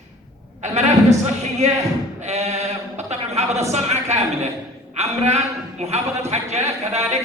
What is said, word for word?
المرافق الصحية بالطبع محافظة صنعاء كاملة، عمران، محافظة حجة كذلك.